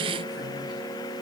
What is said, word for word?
(no speech)